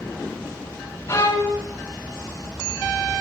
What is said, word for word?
(no speech)